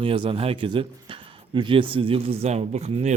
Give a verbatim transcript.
yazan herkese ücretsiz yıldızlarma bakımını